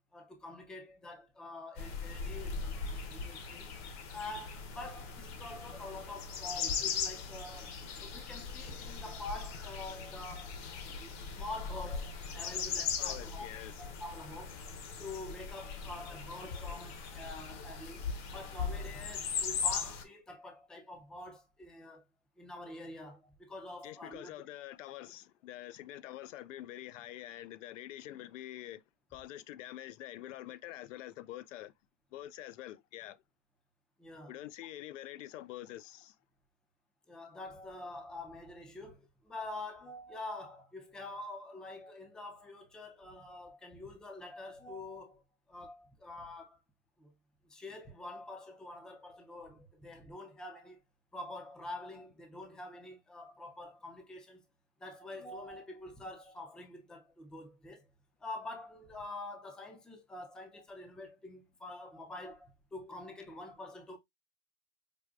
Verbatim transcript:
uh, to communicate that uh, in any industry. And but this is also a lot of uh, issues like uh, we can see in the past uh, the small birds available at our Oh home, yes. our home to wake up uh, the bird sounds uh, early. But nowadays we can't see that part- type of birds uh, in our area because of Just uh, because of network. the towers, the signal towers are being very high, and the radiation will be causes to damage the environment as well as the birds. Are, birds as well. Yeah, we Yeah. don't see any varieties of birds. Yeah, that's the uh, major issue. But yeah, if you have like in the future, uh, can use the letters to uh, uh, share one person to another person. Don't they don't have any proper traveling? They don't have any uh, proper communications. That's why so many people are suffering with that those days. Uh, but uh, the scientists uh, scientists are innovating for mobile to communicate one person to